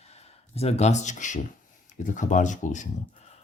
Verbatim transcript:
Mesela gaz çıkışı ya da kabarcık oluşumu.